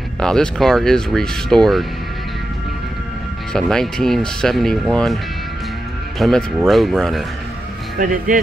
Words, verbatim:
Now this car is restored. It's a nineteen seventy-one Plymouth Roadrunner. But it did